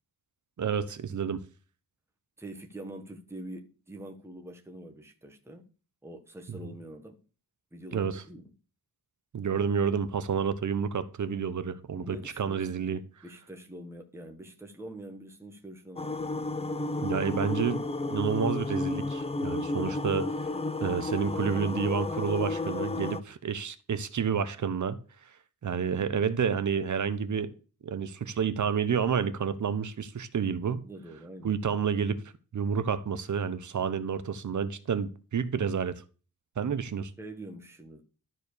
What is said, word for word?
Evet, izledim. Tevfik Yaman Türk diye bir divan kurulu başkanı var Beşiktaş'ta. O saçları olmayan adam. Videoları Evet. gördün mü? Gördüm gördüm. Hasan Arat'a yumruk attığı videoları. Orada Aynı çıkan şekilde rezilliği. Beşiktaşlı olmayan yani Beşiktaşlı olmayan birisinin iş görüşünü alıyor. Yani bence inanılmaz bir rezillik. Yani sonuçta e, senin kulübünün divan kurulu başkanı gelip eş- eski bir başkanına, yani he- evet de hani herhangi bir yani suçla itham ediyor ama hani kanıtlanmış bir suç da değil Bu bu. da doğru Bu aynen. ithamla gelip yumruk atması hani bu sahnenin ortasından cidden büyük bir rezalet. Sen ne düşünüyorsun? Şey diyormuş şimdi.